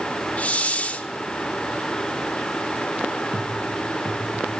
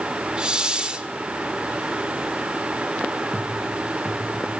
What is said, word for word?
(no speech)